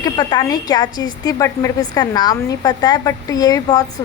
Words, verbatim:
कि पता नहीं क्या चीज़ थी, बट मेरे को इसका नाम नहीं पता है, बट ये भी बहुत